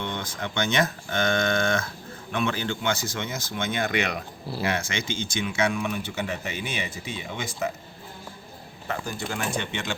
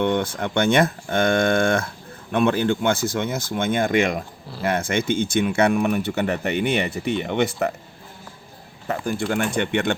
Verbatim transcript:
terus apanya eh, nomor induk mahasiswanya semuanya real. Hmm. Nah, saya diizinkan menunjukkan data ini ya, jadi ya wes tak tak tunjukkan aja biar